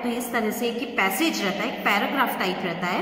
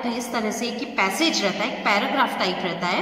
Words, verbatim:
तो इस तरह से एक पैसेज रहता है, एक पैराग्राफ टाइप रहता है।